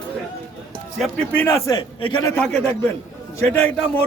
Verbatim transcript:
safety pin আছে এখানে থাকে দেখবেন, সেটা এটা